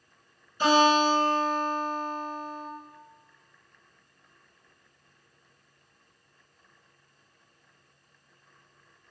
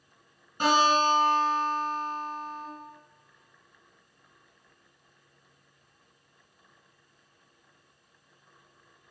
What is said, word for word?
(no speech)